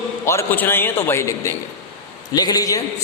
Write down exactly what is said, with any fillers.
और कुछ नहीं है तो वही लिख देंगे। लिख लीजिए।